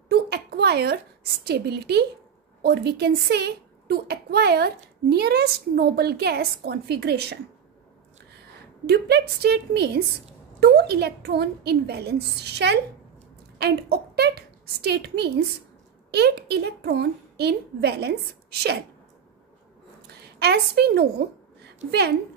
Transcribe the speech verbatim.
to acquire stability, or we can say to acquire nearest noble gas configuration. Duplet state means two electron in valence shell, and octet state means eight electron in valence shell. As we know, when